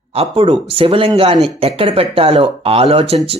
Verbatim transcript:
అప్పుడు శివలింగాన్ని ఎక్కడ పెట్టాలో ఆలోచించి